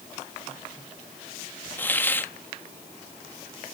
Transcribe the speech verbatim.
(no speech)